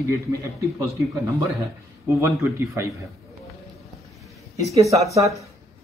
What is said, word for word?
Gate में active positive का number है वो एक सौ पच्चीस है। इसके साथ साथ